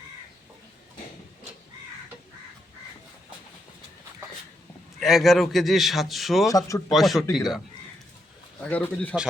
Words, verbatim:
এগারো কেজি সাতশো পঁয়ষট্টি গ্রাম। এগারো কেজি